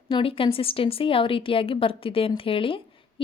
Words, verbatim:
ನೋಡಿ ಕನ್ಸಿಸ್ಟೆನ್ಸಿ ಯಾವ ರೀತಿಯಾಗಿ ಬರ್ತಿದೆ ಅಂತ ಹೇಳಿ.